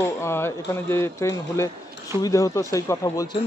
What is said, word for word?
এখানে যে ট্রেন হলে সুবিধে হতো সেই কথা বলছেন।